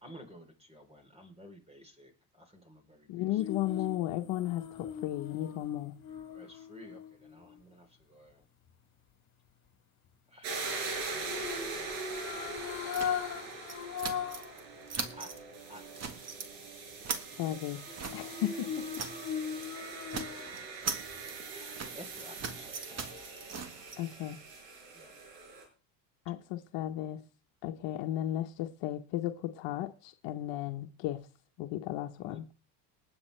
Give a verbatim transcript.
I'm gonna go with the two I went. I'm very basic. I think I'm a very You need basic one person. more. Everyone has top three. You need one more. There's three. Okay, then I'll, I'm gonna have to go. Service. Okay. Acts of service. Okay, and then let's just say physical touch, and then gifts will be the last one.